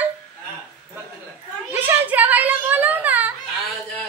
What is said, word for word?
विशाल जेवायला बोलव ना.